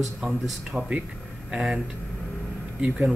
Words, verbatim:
on this topic, and you can